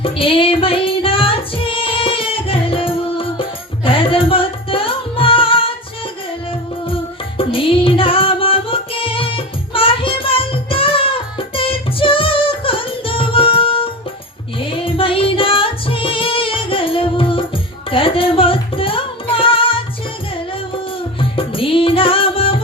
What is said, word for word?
ఏమైనా చేయగలవు, కథ మొత్తం మార్చగలవు. నీ నామముకే మహిమంతా తెచ్చుకుందువు. ఏమైనా చేయగలవు, కథ మొత్తం మార్చగలవు. నీ నామ